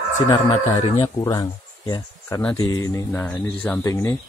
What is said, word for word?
sinar mataharinya kurang ya, karena di ini, nah ini di samping ini